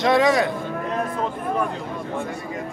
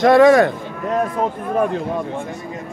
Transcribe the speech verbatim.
Çağır hele. Değerse otuz lira diyorum abi.